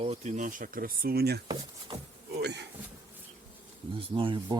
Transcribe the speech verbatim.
От і наша красуня. Ой. Не знаю, бо